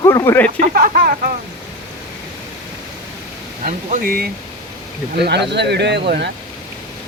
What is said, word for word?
कुरमुऱ्याची आणि तू बघी आणि तुझा व्हिडिओ आहे ना